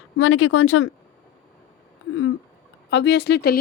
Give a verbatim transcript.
మనకి కొంచెం ఆబ్వియస్లీ తెలియ